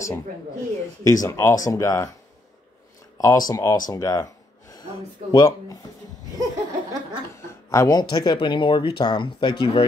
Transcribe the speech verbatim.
awesome. He is. He's an awesome guy. Awesome, awesome guy. Well, I won't take up any more of your time. Thank you very much.